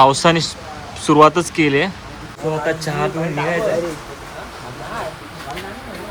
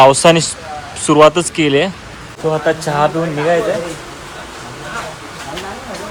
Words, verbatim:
पावसाने सुरुवातच केली आहे. तो आता चहा पिऊन निघायचं आहे.